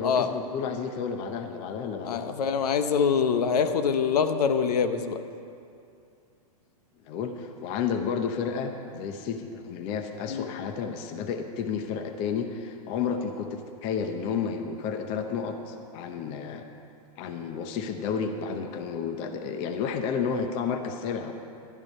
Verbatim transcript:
اه بتقول عايز ايه اللي بعدها اللي بعدها اللي بعدها فاهم عايز ال... هياخد الاخضر واليابس بقى. اقول وعندك برضو فرقه زي السيتي رغم ان هي في اسوء حالاتها بس بدات تبني فرقه تاني. عمرك ما كنت تتخيل ان هم يبقوا فرق ثلاث نقط عن عن وصيف الدوري بعد ما كانوا يعني الواحد قال ان هو هيطلع مركز سابع